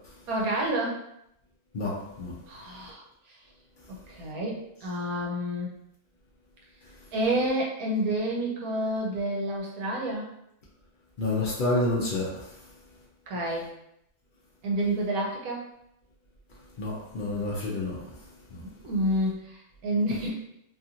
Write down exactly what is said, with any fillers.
Pappagallo? No, no. Ok. Um, è endemico dell'Australia? No, in Australia non c'è. Ok. Endemico dell'Africa? No, no, in Africa no. Mm, ende-